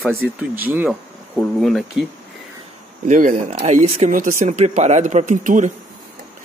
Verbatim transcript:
fazer tudinho, ó, a coluna aqui. Entendeu, galera? Aí esse caminhão tá sendo preparado para pintura.